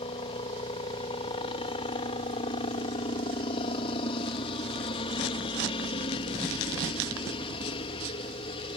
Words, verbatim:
(no speech)